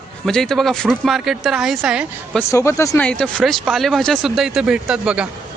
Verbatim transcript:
म्हणजे इथं बघा फ्रूट मार्केट तर आहेच आहे, पण सोबतच नाही इथं फ्रेश पालेभाज्यासुद्धा इथं भेटतात बघा.